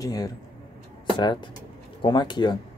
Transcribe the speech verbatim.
dinheiro, certo? Como aqui, ó.